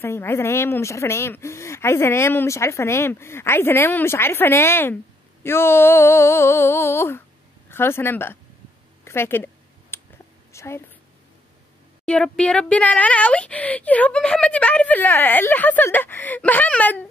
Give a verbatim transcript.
انام عايزه انام ومش عارفه انام عايزه انام ومش عارفه انام عايزه انام ومش عارفه انام. يوه خلاص هنام بقى كفايه كده. مش عارف يا ربي يا ربي انا قلقانه قوي. يا رب محمد يبقى عارف اللي حصل ده. محمد